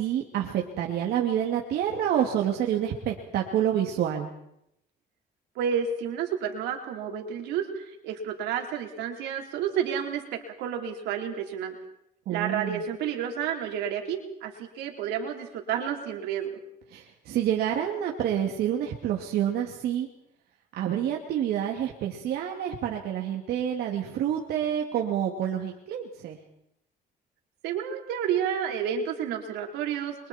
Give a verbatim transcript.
¿Sí afectaría la vida en la Tierra o solo sería un espectáculo visual? Pues si una supernova como Betelgeuse explotara a esa distancia, solo sería un espectáculo visual impresionante. La Oh. radiación peligrosa no llegaría aquí, así que podríamos disfrutarlo sin riesgo. Si llegaran a predecir una explosión así, ¿habría actividades especiales para que la gente la disfrute como con los eclipses? Seguramente habría eventos en observatorios,